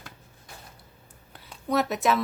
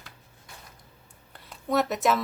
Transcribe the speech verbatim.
งวดประจำ